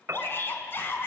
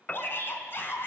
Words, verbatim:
(no speech)